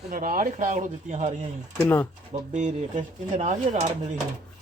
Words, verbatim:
ਤੇ ਨਾੜ ਹੀ ਖੜਾ ਹੋ ਦਿੱਤੀਆਂ ਹਾਰੀਆਂ ਹੀ ਕਿੰਨਾ ਬੱਬੇ ਰੇਟ ਇਹਦੇ ਨਾਲ ਹੀ ਰਾੜ ਮਿਲੀ ਸੀ